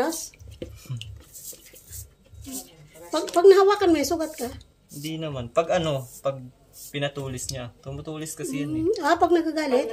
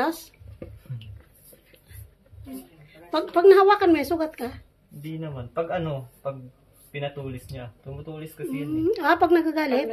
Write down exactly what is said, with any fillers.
Yes? Pag, pag nahawakan may sugat ka? Hindi naman. Pag ano, pag pinatulis niya. Tumutulis kasi yun eh. Ah, pag nagagalit?